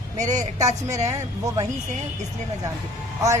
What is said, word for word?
मेरे टच में रहे, वो वहीं से, इसलिए मैं जानती हूँ। और